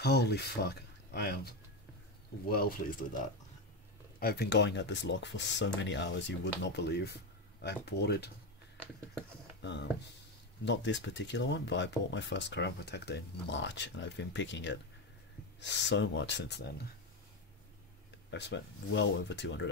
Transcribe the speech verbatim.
Holy fuck. I am well pleased with that. I've been going at this lock for so many hours you would not believe. I bought it, um, not this particular one, but I bought my first Crown Protector in March, and I've been picking it so much since then. I've spent well over two hundred